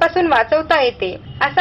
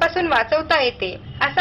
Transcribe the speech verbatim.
पासून वाचवता येते.